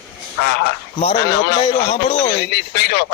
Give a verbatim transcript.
મારો લોક ડાયરો સાંભળવો હોય